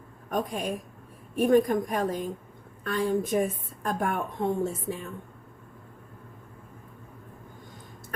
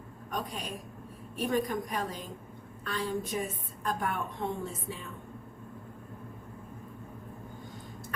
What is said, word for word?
Okay, even compelling, I am just about homeless now.